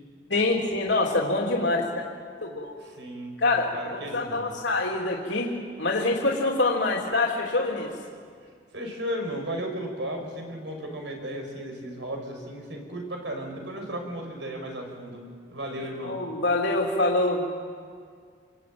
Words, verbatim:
Sim, sim, nossa, bom demais, cara. Muito bom. Sim, Cara, eu vou precisar aquele dar uma bom. saída aqui, mas a gente continua falando mais tarde, fechou, Vinícius? Fechou, irmão. Valeu pelo papo. Sempre bom trocar uma ideia assim desses hobbies assim. Sempre curto pra caramba. Depois nós trocamos uma outra ideia mais a fundo. Valeu, irmão. Valeu, falou.